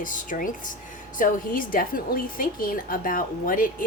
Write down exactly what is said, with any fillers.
his strengths. So he's definitely thinking about what it